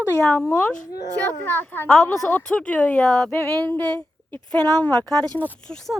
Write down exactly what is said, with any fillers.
oldu Yağmur? Çok rahat anne. Ablası otur diyor ya. Benim elimde ip falan var. Kardeşin oturtursan.